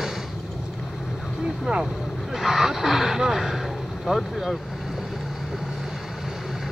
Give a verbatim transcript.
Niet nou. Kijk, dat is niet nou. Houd die open.